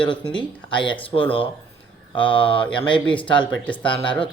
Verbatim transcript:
జరుగుతుంది. ఆ ఎక్స్పోలో MIB stall పెట్టిస్తా అన్నారు.